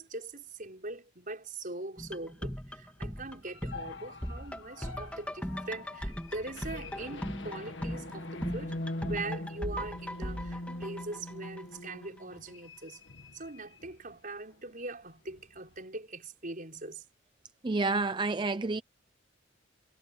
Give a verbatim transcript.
just a symbol, but so so good. I can't get over how much of the different there is a in qualities of the food where you are in the places where it can be originates. So nothing comparing to be a authentic, authentic experiences. Yeah, I agree.